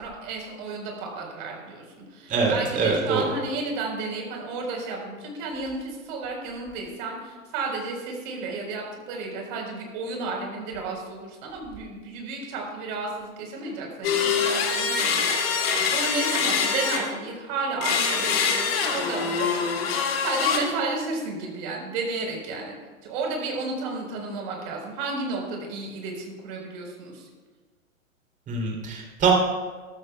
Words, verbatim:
En son oyunda patlak verdi diyorsun. Evet, Belki de evet şu an doğru. hani yeniden deneyip hani orada şey yapıp çünkü hani yöneticisi olarak yanında değil. Sen sadece sesiyle ya da yaptıklarıyla sadece bir oyun aleminde rahatsız olursun ama bü- bü- büyük çaplı bir rahatsızlık yaşamayacaksın. Yani yönetici olarak yanındayken. Onu ne zaman denersin, hala aynı şeyi yapıyorsun, orada sadece mesajlaşırsın gibi yani deneyerek yani. Şimdi orada bir onu tanım, tanımlamak lazım. Hangi noktada iyi iletişim kurabiliyorsunuz? Hı hı. Tam